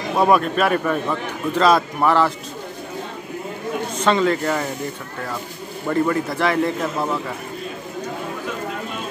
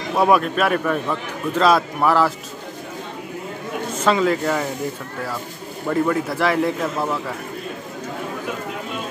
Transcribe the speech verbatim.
बाबा के प्यारे प्यारे भक्त गुजरात महाराष्ट्र संग लेके आए हैं, देख सकते हैं आप, बड़ी बड़ी ध्वजाएं लेकर बाबा का